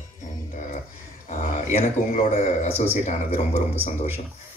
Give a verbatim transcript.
And எனக்கு உங்களோட associate ஆனது ரொம்ப ரொம்ப சந்தோஷம்.